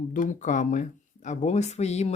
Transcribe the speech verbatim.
думками або ви своїми